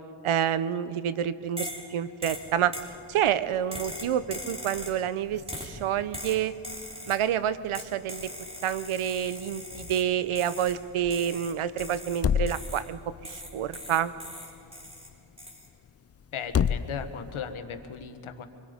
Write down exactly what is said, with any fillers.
ehm, li vedo riprendersi più in fretta. Ma c'è, ehm, un motivo per cui quando la neve si scioglie, magari a volte lascia delle pozzanghere limpide e a volte mhmm, altre volte mentre l'acqua è un po' più sporca? Beh, dipende da quanto la neve è pulita. Qua-